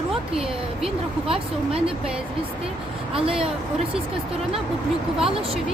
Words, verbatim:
Роки він рахувався у мене безвісти, але російська сторона публікувала, що він